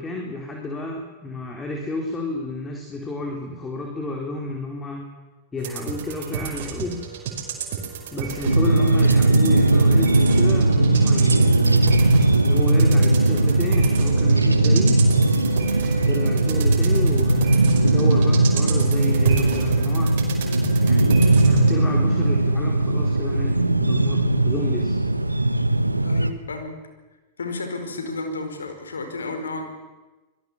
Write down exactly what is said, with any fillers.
كان لحد بقى ما عرف يوصل للناس بتوع المخابرات دول وقال لهم ان هم يلحقوه كده، وفعلا يلحقوه، بس مقابل ان هم يلحقوه يعملوا علم كده ان هم ان هو يرجع للشغل تاني عشان هو كان مفيش زيه، يرجع للشغل تاني ويدور بقى في حوار ازاي يحل كده. ان هو يعني كتير بقى البشر اللي في العالم خلاص كده ماتوا دمار زومبيز. فاهمك. فمش هتقول الست جامدة ومش وقتنا أول نوع